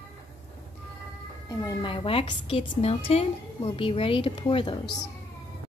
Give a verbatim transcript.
And when my wax gets melted, we'll be ready to pour those.